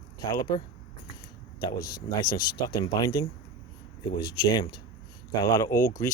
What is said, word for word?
caliper that was nice and stuck and binding. It was jammed. Got a lot of old grease